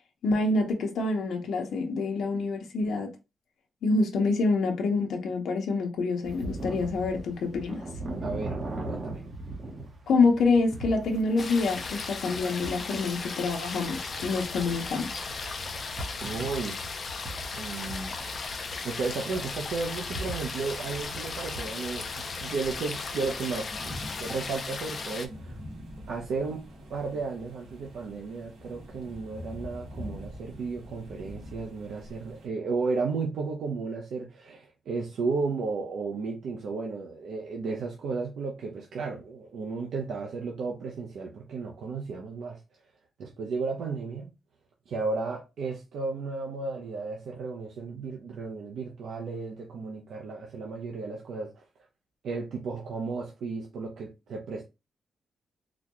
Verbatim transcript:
Imagínate que estaba en una clase de la universidad y justo me hicieron una pregunta que me pareció muy curiosa y me gustaría saber tú qué opinas. A ver, cuéntame. ¿Cómo crees que la tecnología está cambiando la forma en que trabajamos y nos comunicamos? Uy, mm, o sea, esa pregunta está chévere porque, por ejemplo, hay algo que me parece a mí, de lo que, de lo que más resalta sobre todo es, hace un par de años antes de pandemia, creo que no era nada común hacer videoconferencias, no era hacer, eh, o era muy poco común hacer eh, Zoom o, o meetings o bueno, eh, de esas cosas, por lo que pues claro, uno intentaba hacerlo todo presencial porque no conocíamos más. Después llegó la pandemia y ahora esta nueva modalidad de hacer reuniones, vir- reuniones virtuales, de comunicarla, hacer la mayoría de las cosas, el tipo home office, por lo que se presta